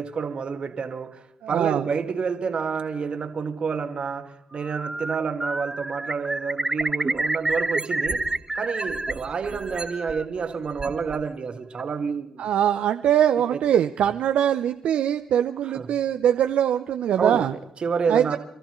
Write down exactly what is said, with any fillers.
నేర్చుకోవడం మొదలుపెట్టాను. పర్లేదు బయటికి వెళ్తే నా ఏదైనా కొనుక్కోవాలన్నా, నేనేమైనా తినాలన్నా వాళ్ళతో మాట్లాడేదానికి ఉన్నంత వరకు వచ్చింది. కానీ రాయడం గాని అయన్నీ అసలు మన వల్ల గాదండి. అసలు చాలా వి ఆ! అంటే ఒకటి ఇబ్బంది. కన్నడ లిపి, తెలుగు లిపి దగ్గరలో ఉంటుంది గదా! అవునండి. చివరి ఏదైనా అయితే